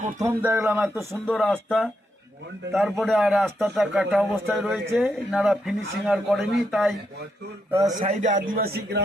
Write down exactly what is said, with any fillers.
প্রথম দেখলাম এত সুন্দর রাস্তা, তারপরে আর রাস্তাটা কাটা অবস্থায় রয়েছে, এনারা ফিনিশিং আর করেনি, তাই সাইডে আদিবাসী গ্রাম